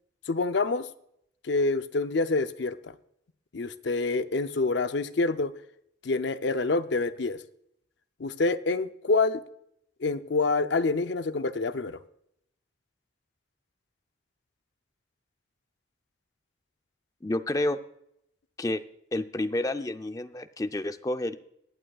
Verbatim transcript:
Supongamos que usted un día se despierta y usted en su brazo izquierdo tiene el reloj de B diez. ¿Usted en cuál, en cuál alienígena se convertiría primero? Yo creo que el primer alienígena que yo escogería